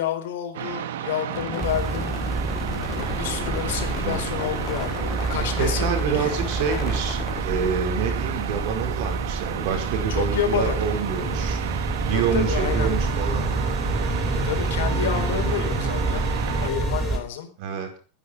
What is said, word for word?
yavru oldu, yavrularını verdim. Bir sürü sirkülasyon oldu yani. Kaç Eser birazcık şeymiş, ee, ne diyeyim, yabanıl varmış yani. Başka bir balıklar olmuyormuş. Yiyormuş, ediyormuş falan. Tabii kendi yavruları da yok zaten. Ayırman lazım. Evet.